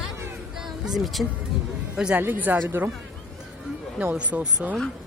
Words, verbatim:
Bizim için özel ve güzel bir durum. Ne olursa olsun